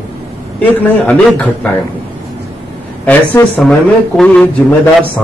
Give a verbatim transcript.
एक नहीं अनेक घटनाएं हुई। ऐसे समय में कोई एक जिम्मेदार